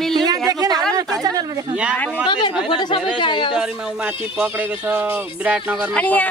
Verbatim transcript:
यहाँ देखेन अर्को च्यानलमा देखाउँछ। तपाईहरुको फोटो सबै माथि पक्रेको छ विराटनगरमा।